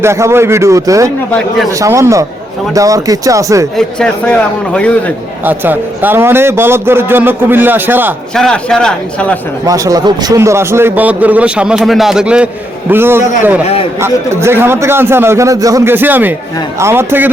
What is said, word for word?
দেখাবো এই ভিডিওতে সামান্য দেওয়ার কি ইচ্ছা আছে? ইচ্ছা আছে এমন হয়েও যাবে। আচ্ছা, তার মানে বলদ গরুর জন্য কুমিল্লা সেরা সেরা সেরা ইনশাআল্লাহ সেরা। মাশাআল্লাহ, খুব সুন্দর। আসলে এই বলদ গরুগুলো সামনাসামনি না দেখলে বুঝতে পারবো না। যে খামার থেকে আনছেন ওখানে যখন গেছি আমি, আমার থেকে